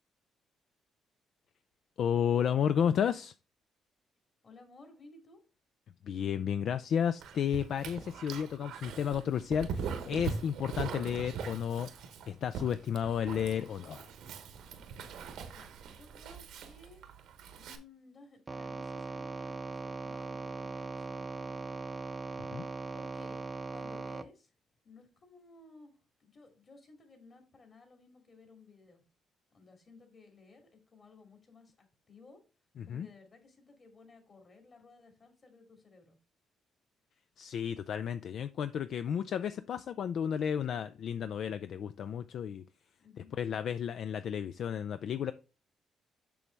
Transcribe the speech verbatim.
Hola amor, ¿cómo estás? Hola amor, ¿bien y tú? Bien, bien, gracias. ¿Te parece si hoy día tocamos un tema controversial? ¿Es importante leer o no? ¿Está subestimado el leer o no? Yo creo que mm, no, no sé si subestimado o sobrevalorado, Ujú. porque cuando lees no es como... Yo, yo siento que no es para nada lo mismo que ver un video. Onda, siento que leer es como algo mucho más activo, como que Ujú. de verdad que siento que pone a correr la rueda de hámster de tu cerebro. Sí, totalmente. Yo encuentro que muchas veces pasa cuando uno lee una linda novela que te gusta mucho y Ujú. después la ves la- en la televisión, en una película.